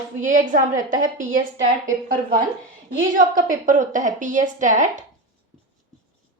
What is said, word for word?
ये एग्जाम रहता है P S TET paper one. ये जो आपका पेपर होता है पी एस टैट